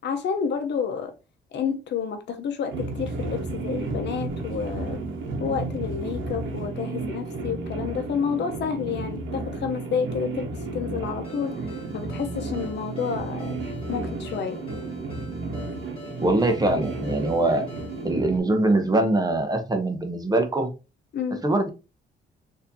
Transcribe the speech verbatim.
عشان برضو انتوا ما بتاخدوش وقت كتير في اللبس زي البنات و... ووقت للميك اب واجهز نفسي والكلام ده، فالموضوع سهل يعني، بتاخد خمس دقايق كده تلبس وتنزل على طول، ما بتحسش ان الموضوع ممكن شويه. والله فعلا يعني هو ال- النزول بالنسبة لنا أسهل من بالنسبة لكم، بس مم. برضه